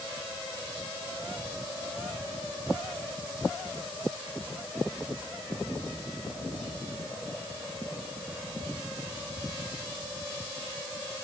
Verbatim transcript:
(no speech)